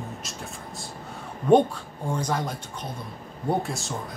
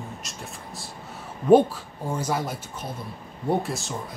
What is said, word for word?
huge difference. Woke, or as I like to call them, wokists or